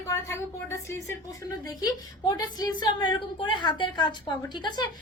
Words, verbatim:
করা থাকবে। পুরোটা স্লিভস এর পোর্শনটা দেখি, পুরোটা স্লিভস আমরা এরকম করে হাতের কাজ পাবো, ঠিক আছে।